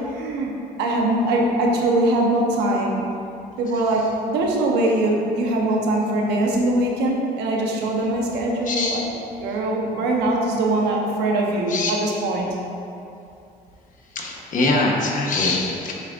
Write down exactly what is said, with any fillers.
I have I actually have no time. People were like, "There's no way you you have no time for dancing the weekend," and I just showed them my schedule. They were like, "Girl, burnout is the one I'm afraid of you at this point." Yeah, exactly.